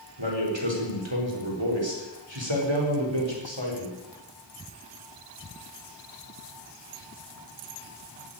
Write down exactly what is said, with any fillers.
Marietta trusted in the tones of her voice. She sat down on the bench beside him.